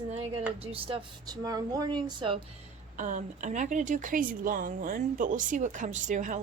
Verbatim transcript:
And then I gotta do stuff tomorrow morning, so um, I'm not gonna do a crazy long one, but we'll see what comes through. How